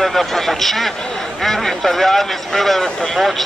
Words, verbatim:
pomoči in Italijani zbirajo pomoč